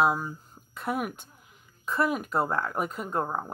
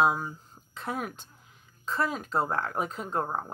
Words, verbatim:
Um, couldn't, couldn't go back, like couldn't go wrong with